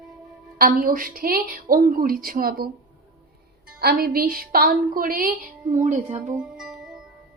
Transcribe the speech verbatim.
আমি ওষ্ঠে অঙ্গুলি ছোঁয়াবো, আমি বিষ পান করে মরে যাব।